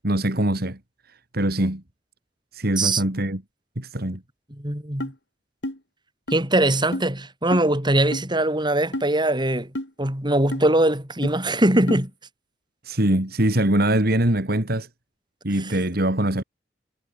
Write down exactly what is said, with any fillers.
No sé cómo sea, pero sí, sí es bastante extraño. Mm, Qué interesante. Bueno, me gustaría visitar alguna vez para allá, eh, porque me gustó lo del clima. Sí, sí, si alguna vez vienes me cuentas y te llevo a conocer.